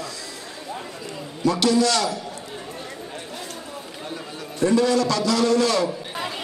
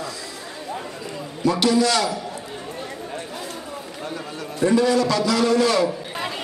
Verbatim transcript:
ముఖ్యంగా రెండు వేల పద్నాలుగులో